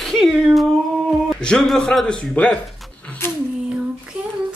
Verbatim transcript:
Je me ferai dessus. Bref.